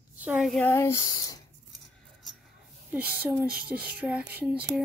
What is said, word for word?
Sorry guys, there's so much distractions here.